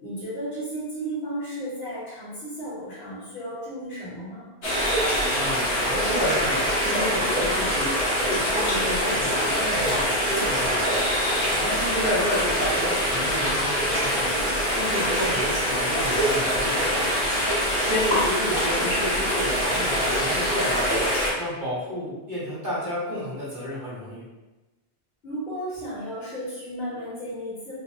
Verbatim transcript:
你觉得这些激励方式在长期效果上需要注意什么吗？嗯，我现在看呢，虽然我觉得自己被操持的太紧，但是吧，并不难受。长期在外部达到平衡的这个状态，心理活动也处于让人更加的压力。坚持对自身确实是有很好的长期作用的，让保护变成大家共同的责任和荣誉。如果想要社区慢慢建立自